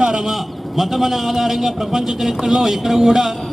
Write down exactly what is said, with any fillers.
మతమన ఆధారంగా ప్రపంచ చరిత్రలో ఇక్కడ కూడా